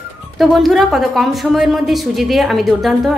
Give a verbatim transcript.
তো বন্ধুরা, কত কম সময়ের মধ্যে সুজি দিয়ে আমি দুর্দান্ত